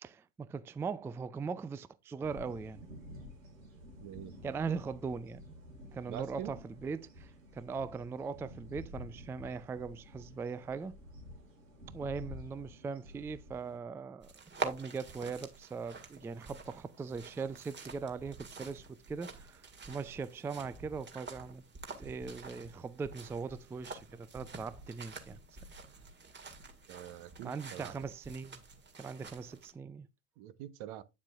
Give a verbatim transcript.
ما كانش موقف، هو كان موقف بس كنت صغير أوي يعني. إمم. كان أهلي خضّوني يعني، كان بس النور قاطع كده؟ في البيت، كان آه، كان النور قاطع في البيت، فأنا مش فاهم أي حاجة ومش حاسس بأي حاجة، وقايم من النوم مش فاهم في إيه، ف فأمي جات وهي لابسة يعني حاطة حاطة زي شال ست كده عليها كان شال أسود كده، وماشية بشمعة كده، وفجأة عملت إيه زي خضتني صوتت في وشي كده، فأنا اترعبت موت يعني ساعتها. آآ كان أكيد عندي بتاع طبعًا. خمس سنين، كان عندي خمس ست سنين يعني. أكيد اتسرعت.